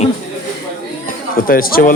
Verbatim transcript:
কোথায় এসছে বলো?